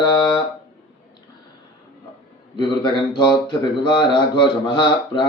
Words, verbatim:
विवृतगंधोत्थित विवाराघोष महाप्रा